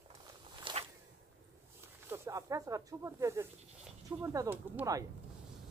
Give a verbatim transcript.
또 앞에서가 추번 때 추번 때도 문화예요.